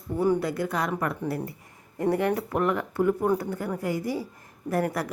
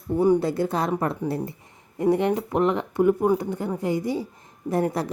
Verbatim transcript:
spoon దగ్గర కారం పడుతుందండి, ఎందుకంటే పుల్లగా పులుపు ఉంటుంది కనుక ఇది దానికి తగ్గ